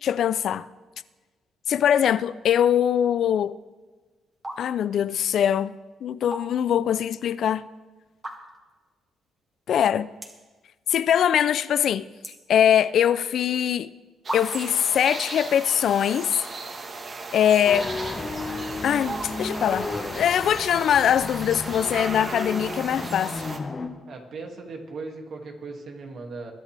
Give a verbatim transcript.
Deixa eu pensar. Se, por exemplo, eu. Ai, meu Deus do céu. Não tô, não vou conseguir explicar. Pera. Se pelo menos, tipo assim, é, eu fiz. Eu fiz sete repetições. É... Ai, deixa eu falar. Eu vou tirando uma, as dúvidas com você na academia, que é mais fácil. Ah, pensa depois e qualquer coisa você me manda.